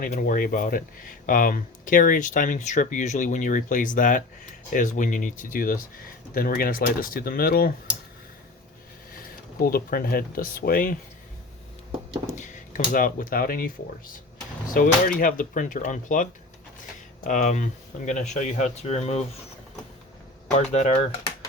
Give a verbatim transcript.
Don't even worry about it. Um, carriage timing strip, usually when you replace that is when you need to do this. Then we're going to slide this to the middle, pull the print head this way, comes out without any force. So we already have the printer unplugged. Um, I'm going to show you how to remove parts that are